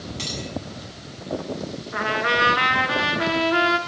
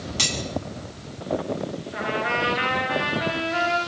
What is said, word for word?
(no speech)